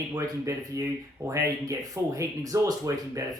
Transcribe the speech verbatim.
working better for you, or how you can get full heat and exhaust working better for you.